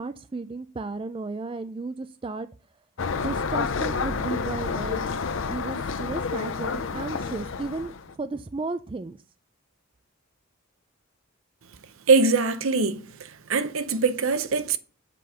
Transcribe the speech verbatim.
starts feeding paranoia, and you just start just trusting everyone else. You just you know start getting anxious even for the small things. Exactly. And it's because it's